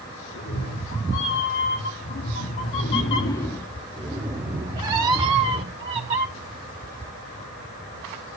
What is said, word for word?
(no speech)